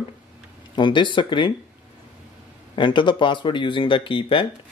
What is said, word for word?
On this screen, enter the password using the keypad.